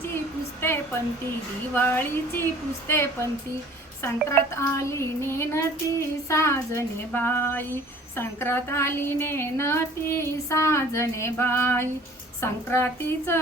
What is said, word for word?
पुसते पंती दिवाळीची पुसते पंती संक्रांत आली नेनती साजने बाई संक्रांत आली नेनती साजने बाई संक्रांतीचं